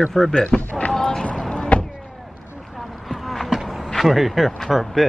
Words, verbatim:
Here for a bit. We're here for a bit.